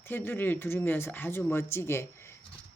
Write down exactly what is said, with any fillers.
테두리를 두르면서 아주 멋지게